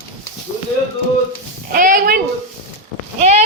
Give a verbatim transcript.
एक मिनिट एक